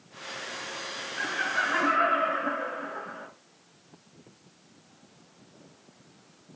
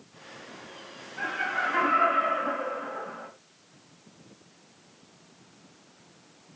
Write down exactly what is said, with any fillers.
(no speech)